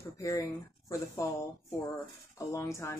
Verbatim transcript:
preparing for the fall for a long time.